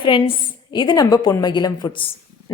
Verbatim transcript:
Friends, இது நம்ம பொன்மகிலம் foods.